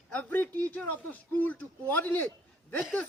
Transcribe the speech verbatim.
every teacher of the school to coordinate with the